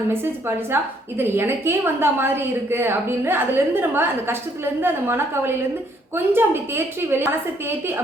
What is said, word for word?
message படித்தா இது எனக்கே வந்த மாதிரி இருக்குது அப்படின்னு அதுலேருந்து நம்ம அந்த கஷ்டத்துலேருந்து அந்த மனக்கவலையிலேருந்து கொஞ்சம் அப்படி தேற்றி வெளியே மனசை தேற்றி